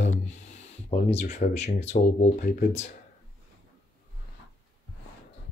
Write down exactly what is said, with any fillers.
Um, well, it needs refurbishing. It's all wallpapered.